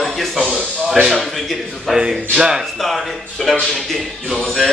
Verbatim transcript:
Get somewhere. So that's how we finna get it. Just like exactly. That. Started, so now we finna get it. You know what I'm saying?